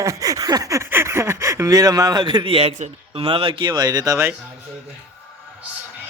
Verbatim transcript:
मेरो मामाको रियाक्सन। मामा के भयो रे तपाईँ?